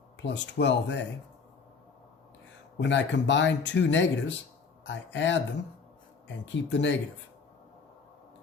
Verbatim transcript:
plus twelve a. When I combine two negatives, I add them and keep the negative.